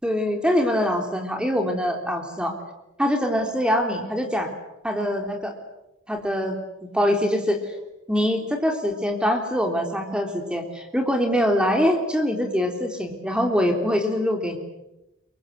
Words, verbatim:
对，这样你们的老师很好，因为我们的老师哦，他就真的是要你，他就讲他的那个他的 policy 就是你这个时间段是我们上课时间，如果你没有来耶，就你自己的事情，然后我也不会就是录给你。